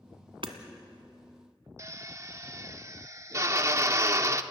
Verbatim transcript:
(no speech)